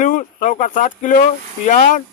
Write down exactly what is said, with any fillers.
चौका सात किलो पियाज